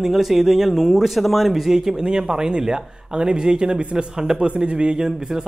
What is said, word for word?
നിങ്ങൾ ചെയ്തു കഴിഞ്ഞാൽ നൂറ് ശതമാനം വിജയിക്കും എന്ന് ഞാൻ പറയുന്നില്ല. അങ്ങനെ വിജയിക്കുന്ന ബിസിനസ്, ഹൺഡ്രഡ് പെർസെൻറ്റേജ് വിജയിക്കുന്ന ബിസിനസ്